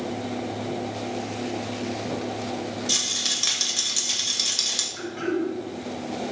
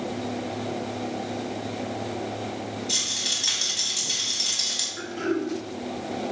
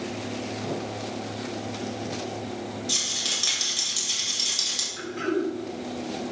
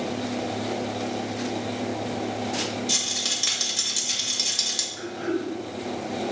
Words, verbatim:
(no speech)